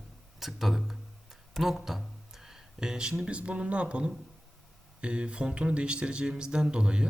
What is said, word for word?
tıkladık. Nokta. E, şimdi biz bunu ne yapalım? E, fontunu değiştireceğimizden dolayı